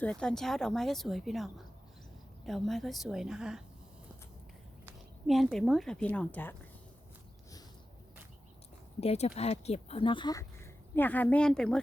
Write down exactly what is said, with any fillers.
สวยตอนเช้าดอกไม้ก็สวยพี่น้องดอกไม้ก็สวยนะคะแม่นไปเมื่อค่ะพี่น้องจ้ะเดี๋ยวจะพาเก็บเอานะคะเนี่ยค่ะแม่นไปเมื่อ